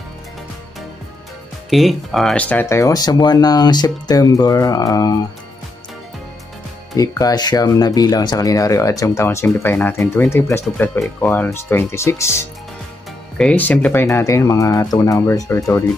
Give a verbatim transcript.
Okay, uh, start tayo. Sa buwan ng September, uh, ika-siyam na bilang sa kalendaryo at yung taon, simplify natin. twenty plus two plus four equals twenty-six. Okay, simplify natin mga two numbers or two